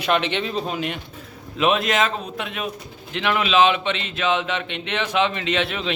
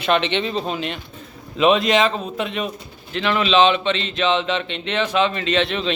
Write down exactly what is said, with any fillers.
ਛੱਡ ਕੇ ਵੀ ਵਿਖਾਉਂਦੇ ਆ। ਲਓ ਜੀ, ਇਹ ਕਬੂਤਰ ਜੋ ਜਿਨ੍ਹਾਂ ਨੂੰ ਲਾਲ ਪਰੀ ਜਾਲਦਾਰ ਕਹਿੰਦੇ ਆ, ਸਭ ਇੰਡੀਆ 'ਚ